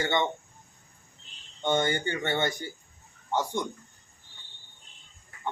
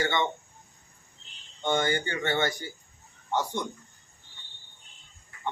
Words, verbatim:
गाव येथील रहिवासी असून